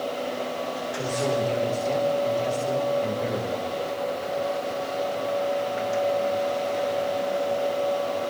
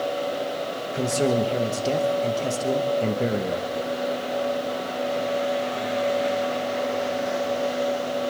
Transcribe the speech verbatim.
concerning Herod's death and testament and burial.